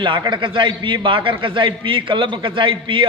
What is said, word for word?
લાકડ કસાઈ પી, બાકર કસાઈ પી, કલમ કસાઈ પી,